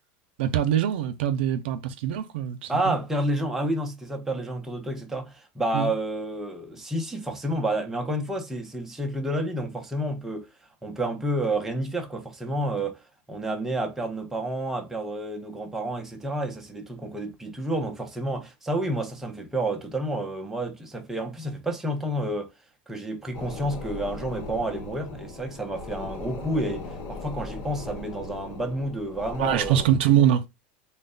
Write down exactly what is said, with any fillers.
Bah, perdre les gens, euh, perdre des... pas- parce qu'ils meurent, quoi, tout simplement. Ah, perdre les gens. Ah oui, non, c'était ça, perdre les gens autour de toi, et cetera. Bah, Mm. euh, si, si, forcément. Bah, mais encore une fois, c'est, c'est le siècle de la vie, donc forcément, on peut, on peut un peu euh, rien y faire, quoi. Forcément, euh, on est amené à perdre nos parents, à perdre euh, nos grands-parents, et cetera. Et ça, c'est des trucs qu'on connaît depuis toujours, donc forcément, ça, oui, moi, ça, ça me fait peur euh, totalement. Euh, moi, tu- ça fait, en plus, ça fait pas si longtemps euh, que j'ai pris conscience qu'un jour, mes parents allaient mourir, et c'est vrai que ça m'a fait un gros coup, et parfois, quand j'y pense, ça me met dans un bad mood euh, Ouais, vraiment. je pense euh, comme tout le monde, hein.